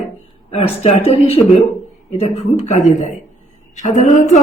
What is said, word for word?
আর starter হিসেবেও এটা খুব কাজে দেয়। সাধারণত